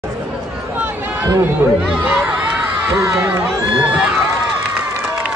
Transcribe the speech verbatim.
Oh,